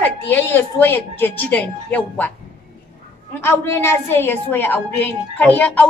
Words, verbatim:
Faddiya ya so ya ji da ni yawwa. In aure na zai ya so ya aure ni. Kar ya